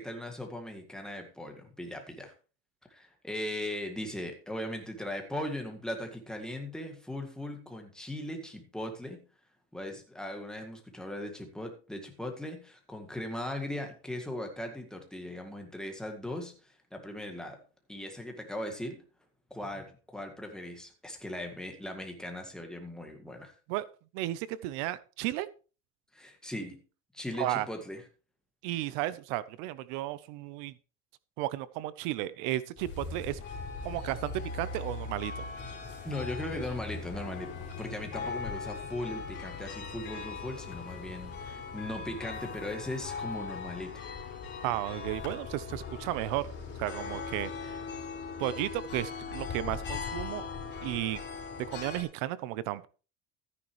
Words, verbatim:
tal una sopa mexicana de pollo? Pilla, pilla. Eh, dice, obviamente trae pollo en un plato aquí caliente, full, full, con chile, chipotle. Pues, alguna vez hemos escuchado hablar de chipotle, de chipotle, con crema agria, queso, aguacate y tortilla. Digamos, entre esas dos, la primera la, y esa que te acabo de decir, ¿cuál, cuál preferís? Es que la, de me- la mexicana se oye muy buena. Bueno, me dijiste que tenía chile. Sí, chile, Ah, chipotle. y sabes, o sea, yo por ejemplo, yo soy muy, como que no como chile. ¿Este chipotle es como que bastante picante o normalito? No, yo creo que es normalito, es normalito. Porque a mí tampoco me gusta full el picante, así full, full, full, full, sino más bien no picante, pero ese es como normalito. Ah, ok, bueno, se, se escucha mejor. O sea, como que pollito, que es lo que más consumo, y de comida mexicana, como que tampoco.